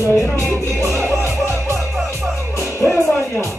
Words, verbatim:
Semuanya.